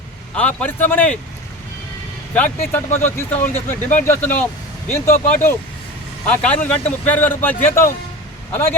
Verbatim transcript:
ఆ పరిశ్రమని ఫ్యాక్టరీ చట్టంలో తీసుకురావాలని చెప్పి డిమాండ్ చేస్తున్నాం. దీంతో పాటు ఆ కార్మికులు వెంటనే ముప్పై ఆరు వేల రూపాయల జీతం, అలాగే